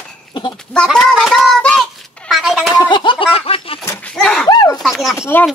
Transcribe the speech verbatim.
Bato, bato, be! Patay ka ngayon. Ito ka. Ngayon.